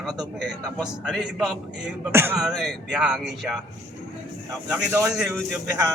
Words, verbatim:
nakatupi. Tapos, ano yung iba, iba mga ano eh, di hangin siya. Nakita ko kasi sa YouTube,